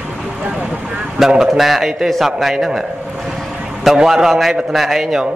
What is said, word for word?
đằng bật na ấy tới sọc ngày đó ạ tàu vọt vào ngay bật na ấy nhóm